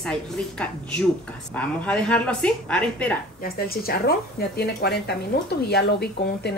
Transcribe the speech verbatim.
Hay rica yucas. Vamos a dejarlo así para esperar. Ya está el chicharrón, ya tiene cuarenta minutos y ya lo vi con un tenedor.